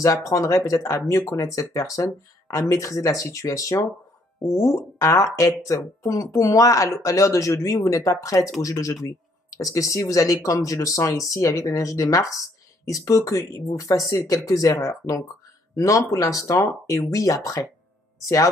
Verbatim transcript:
vous apprendrez peut-être à mieux connaître cette personne, à maîtriser la situation ou à être, pour, pour moi, à l'heure d'aujourd'hui, vous n'êtes pas prête au jeu d'aujourd'hui. Parce que si vous allez, comme je le sens ici, avec l'énergie de Mars, il se peut que vous fassiez quelques erreurs. Donc, non pour l'instant et oui après. C'est à